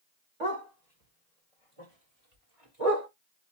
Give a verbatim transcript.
(no speech)